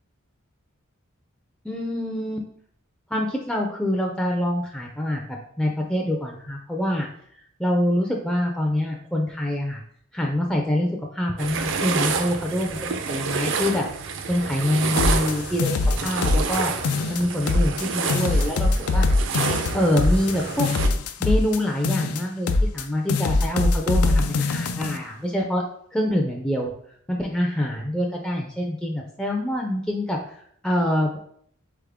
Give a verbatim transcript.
อืมความคิดเราคือเราจะลองขายตลาดแบบในประเทศดูก่อนนะคะเพราะว่าเรารู้สึกว่าตอนเนี้ยคนไทยอะค่ะหันมาใส่ใจเรื่องสุขภาพกันมากขึ้นอะโวคาโดมันเป็นผลไม้ที่แบบเป็นไขมันดีดีต่อสุขภาพแล้วก็มันมีผลอื่นที่ดีด้วยแล้วเราคิดว่าเออมีแบบพวกเมนูหลายอย่างมากเลยที่สามารถที่จะใช้อะโวคาโดมาทำเป็นอาหารได้อะไม่ใช่เฉพาะเครื่องดื่มอย่างเดียวมันเป็นอาหารด้วยก็ได้อย่างเช่นกินกับแซลมอนกินกับ เอ่อ